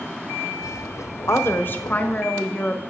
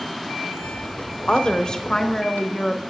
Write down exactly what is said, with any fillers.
Others, primarily European